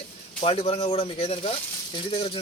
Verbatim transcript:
quality పరంగా కూడా మీకు ఏదైనా ఇంటి దగ్గర